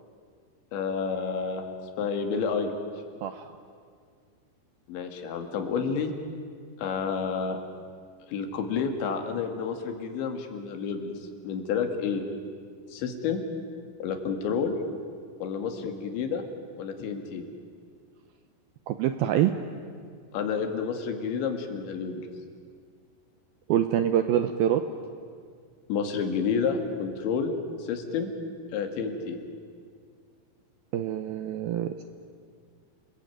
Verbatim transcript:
آه اسمها ايه، بيلي ايليش. صح. ماشي يا عم، طب قول لي. آه الكوبليه بتاع انا ابن مصر الجديدة مش من هليوبلس، من تراك ايه؟ سيستم، ولا كنترول، ولا مصر الجديدة، ولا تي ان تي؟ الكوبليه بتاع ايه؟ انا ابن مصر الجديدة مش من هليوبلس. قول تاني بقى كده الاختيارات. مصر الجديدة، كنترول، سيستم، آه تي ان تي. آه...